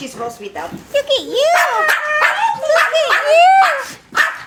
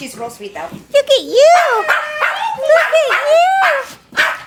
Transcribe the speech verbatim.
She's rose without. Look at you! Look at you!